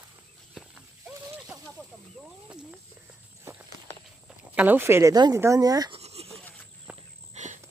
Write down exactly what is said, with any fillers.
Cả lấu phê để đó thì đó nhá.